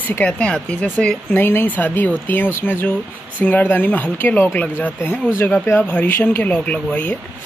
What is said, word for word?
शिकायतें आती है, जैसे नई नई शादी होती है उसमें जो सिंगारदानी में हल्के लॉक लग जाते हैं, उस जगह पे आप हरीशन के लॉक लगवाइए।